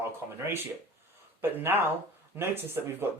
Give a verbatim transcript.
our common ratio. But now, notice that we've got